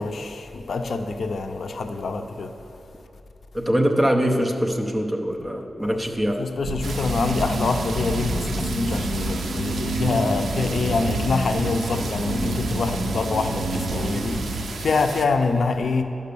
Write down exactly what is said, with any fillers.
مش مبقتش قد كده يعني، مبقاش حد بيلعبها قد كده. طب انت بتلعب ايه فيرست بيرسون شوتر ولا مالكش فيها؟ فيرست بيرسون شوتر انا عندي احلى واحده هي دي فيها فيها ايه يعني اكنها حقيقيه بالظبط، يعني ممكن تكتب واحد ضربه واحده وتشوف فيها فيها يعني انها ايه